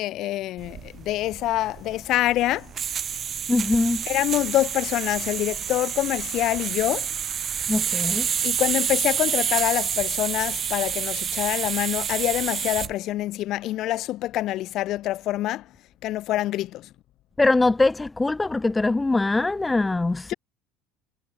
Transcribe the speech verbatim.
eh, de, esa, de esa área. Uh-huh. Éramos dos personas, el director comercial y yo. Okay. Y cuando empecé a contratar a las personas para que nos echaran la mano, había demasiada presión encima y no la supe canalizar de otra forma que no fueran gritos. Pero no te eches culpa porque tú eres humana. O sea,